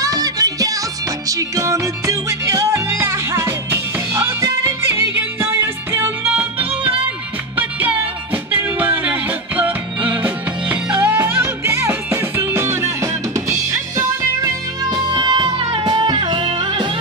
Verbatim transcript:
What you gonna do with your life? Oh, daddy dear, you know you're still number one, but girls, they wanna have fun. Oh, girls just wanna have fun. That's all they really want.